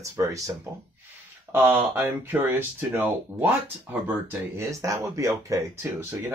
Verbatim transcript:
It's very simple. Uh, I'm curious to know what her birthday is. That would be okay too. So you